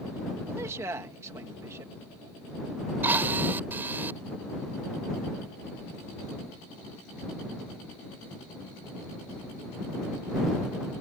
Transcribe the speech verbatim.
"Monsieur," exclaimed the bishop.